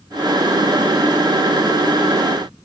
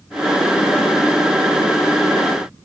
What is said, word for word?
(no speech)